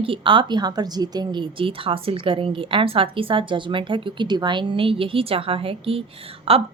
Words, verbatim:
कि आप यहाँ पर जीतेंगे, जीत हासिल करेंगे। एंड साथ ही साथ जजमेंट है, क्योंकि डिवाइन ने यही चाहा है कि अब